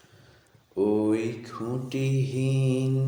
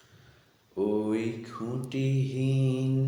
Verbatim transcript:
ওই খুঁটিহীন